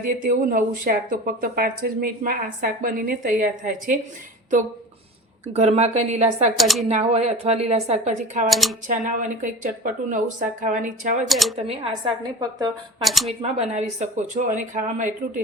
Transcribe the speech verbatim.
તેવું નવું શાક તો ફક્ત પાંચ જ મિનિટમાં આ શાક બનીને તૈયાર થાય છે। તો ઘરમાં કંઈ લીલા શાકભાજી ના હોય અથવા લીલા શાકભાજી ખાવાની ઈચ્છા ના હોય અને કંઈક ચટપટું નવું શાક ખાવાની ઈચ્છા હોય ત્યારે તમે આ શાકને ફક્ત પાંચ મિનિટમાં બનાવી શકો છો અને ખાવામાં એટલું